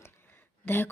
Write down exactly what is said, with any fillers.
দেখো